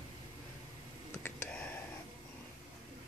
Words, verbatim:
Look at that.